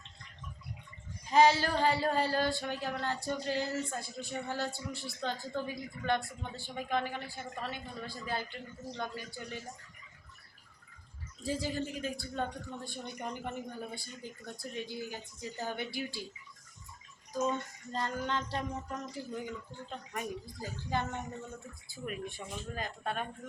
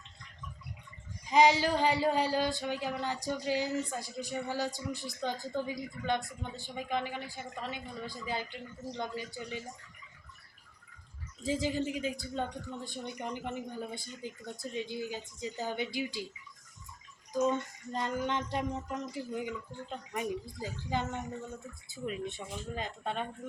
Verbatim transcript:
Hello hello hello সবাই কেমন আছো ফ্রেন্ডস? আশা করি সবাই ভালো আছো এবং সুস্থ আছো। তো বিগলিত ব্লগসে তোমাদের সবাইকে অনেক অনেক স্বাগত, অনেক ভালোবাসা দিয়ে আরেকটা নতুন ব্লগ নিয়ে চলে এলাম। যে যেখান থেকে দেখছো ব্লগটা তোমাদের সবাইকে অনেক অনেক ভালোবাসা। দেখতে পাচ্ছ রেডি হয়ে গেছে, যেতে হবে ডিউটি। তো রান্নাটা মোটামুটি হয়ে গেল, পুরোটা হয়নি বুঝলে। কী রান্না হলো বলো তো? কিছু করিনি, সকালবেলা এত তাড়াহুড়ো